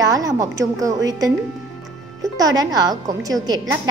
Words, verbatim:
Đó là một chung cư uy tín. Lúc tôi đến ở cũng chưa kịp lắp đặt